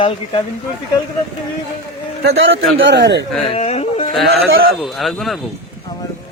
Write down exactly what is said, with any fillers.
কালকে কাবিন করছি কালকে রাতে তা ধরো তুমি ধরো আরে আরেকজন আর বউ আমার